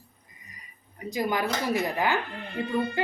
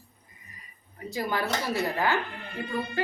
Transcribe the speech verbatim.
మంచిగా మరుగుతుంది కదా. ఇప్పుడు ఉప్పు